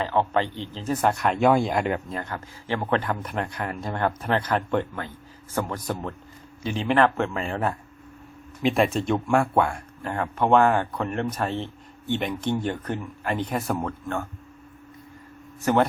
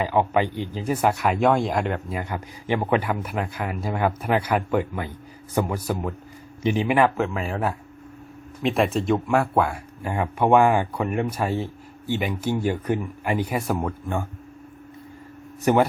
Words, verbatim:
ออกไปอีกอย่างเช่นสาขาย่อยอะไรแบบนี้ครับอย่างบางคนทำธนาคารใช่ไหมครับธนาคารเปิดใหม่สมมติสมมติเดี๋ยวนี้ไม่น่าเปิดใหม่แล้วล่ะมีแต่จะยุบมากกว่านะครับเพราะว่าคนเริ่มใช้ e-banking เยอะขึ้นอันนี้แค่สมมติเนาะซึ่งว่า